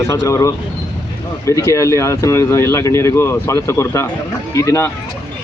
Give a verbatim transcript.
ಪ್ರಸಾದ್ ಅವರು ವೇದಿಕೆಯಲ್ಲಿ ಆಸನ ಎಲ್ಲ ಗಣ್ಯರಿಗೂ ಸ್ವಾಗತ ಕೋರ್ತಾ ಈ ದಿನ